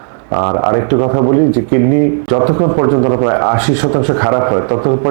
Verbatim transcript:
আর আরেকটু কথা বলি যে কিডনি যতক্ষণ পর্যন্ত প্রায় আশি শতাংশ খারাপ হয় ততক্ষণ